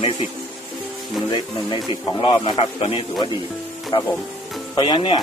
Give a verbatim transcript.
ในสิบหนึ่งในหนึ่งในสิบของรอบนะครับตัวนี้ถือว่าดีครับผมเพราะฉะนั้นเนี่ย